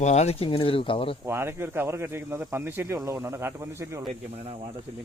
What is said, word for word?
വാഴയ്ക്ക് ഇങ്ങനെ ഒരു കവർ വാഴയ്ക്ക് ഒരു കവർ കെട്ടിയിരിക്കുന്നത് പന്നിശല്യം ഉള്ളതുകൊണ്ടാണ്. കാട്ടുപന്നിശല്യം ഉള്ളതായിരിക്കും വേണം വാഴശല്യം